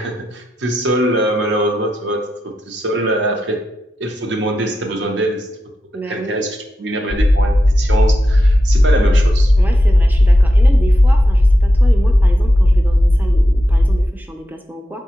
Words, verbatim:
tout seul, euh, malheureusement, tu vois, tu te trouves tout seul. Euh, Après, il faut demander si tu as besoin d'aide, si tu retrouves Ben quelqu'un, oui. est-ce que tu peux venir m'aider pour une petite séance? C'est pas la même chose. Ouais, c'est vrai, je suis d'accord. Et même des fois, enfin, je sais pas toi, mais moi, par exemple, quand je vais dans une salle, où, par exemple, des fois, je suis en déplacement ou quoi,